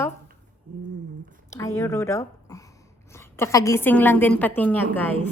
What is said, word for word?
Mm. Are you Rudolph? Kakagising lang din pati niya, guys.